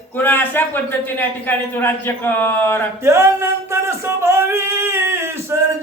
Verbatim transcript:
कुणा अशा पद्धतीने या ठिकाणी तू राज्य कर. त्यानंतर स्वभावी सर्ज